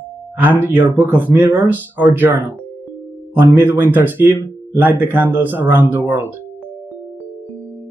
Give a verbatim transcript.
and your book of mirrors or journal. On Midwinter's Eve, light the candles around the world.